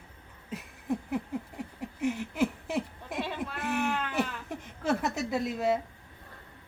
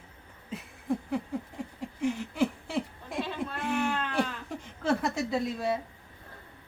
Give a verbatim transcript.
কোন হাতের ডালিবা